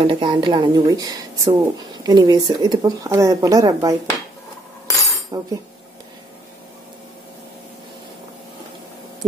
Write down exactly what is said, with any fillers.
എൻ്റെ ക്യാൻഡിൽ അണഞ്ഞു പോയി. സോ എനിവേസ് ഇതിപ്പം അതേപോലെ റബ്ബായി പോകും. ഓക്കെ,